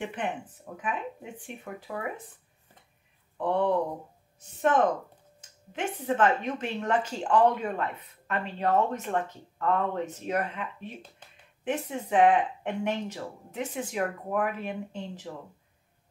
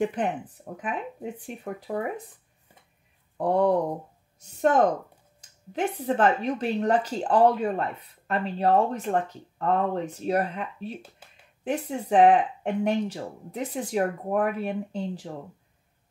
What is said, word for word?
Depends, okay? Let's see for Taurus. Oh, so this is about you being lucky all your life. I mean, you're always lucky, always. You're ha you. This is a, an angel. This is your guardian angel.